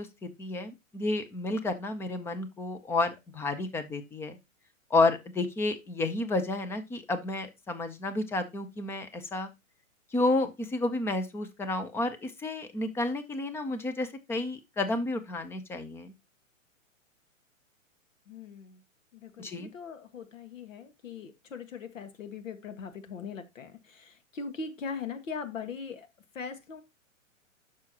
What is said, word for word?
स्थिति है, ये मिलकर ना मेरे मन को और भारी कर देती है। और देखिए यही वजह है ना कि अब मैं समझना भी चाहती हूँ कि मैं ऐसा क्यों किसी को भी महसूस कराऊँ, और इससे निकलने के लिए ना मुझे जैसे कई कदम भी उठाने चाहिए। हुँ। बिल्कुल, ये जी। तो होता ही है कि छोटे-छोटे फ़ैसले भी फिर प्रभावित होने लगते हैं। क्योंकि क्या है ना कि आप बड़े फ़ैसलों